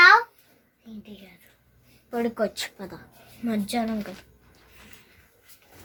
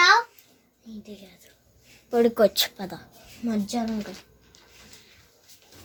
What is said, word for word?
ఇంటికి కాదు పడుకోవచ్చు పద మధ్యాహ్నం కదా